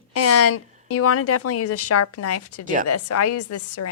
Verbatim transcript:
And you want to definitely use a sharp knife to do yep. this. So I use this syringe.